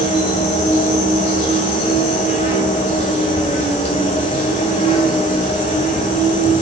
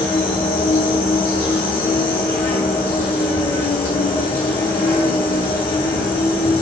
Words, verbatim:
(no speech)